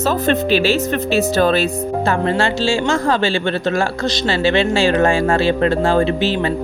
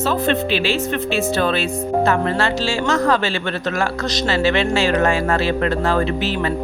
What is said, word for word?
So fifty days fifty stories. തമിഴ്നാട്ടിലെ മഹാബലിപുരത്തുള്ള കൃഷ്ണന്റെ വെണ്ണയുരുള എന്നറിയപ്പെടുന്ന ഒരു ഭീമൻ